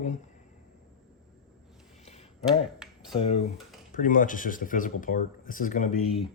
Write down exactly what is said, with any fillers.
All right, so pretty much it's just the physical part. This is going to be